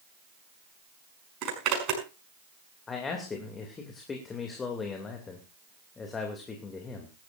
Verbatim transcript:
I asked him if he could speak to me slowly in Latin, as I was speaking to him.